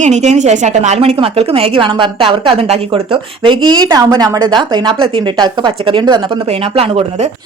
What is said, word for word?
എണീറ്റതിന് ശേഷം കേട്ടോ നാല് മണിക്ക് മക്കൾക്ക് മാഗി വേണം പറഞ്ഞിട്ട് അവർക്ക് അത് ഉണ്ടാക്കി കൊടുത്തു. വൈകിട്ടാകുമ്പോൾ നമ്മുടെ ഇതാ പൈനാപ്പിൾ എത്തിയിട്ടുണ്ട് കേട്ടോ. അവർക്ക് പച്ചക്കറി കൊണ്ട് വന്നപ്പോൾ ഒന്ന് പൈനാപ്പിളാണ് കൊടുക്കുന്നത്.